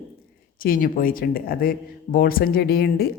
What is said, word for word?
ചീഞ്ഞു പോയിട്ടുണ്ട്. അത് ബോൾസൻ ചെടിയുണ്ട്,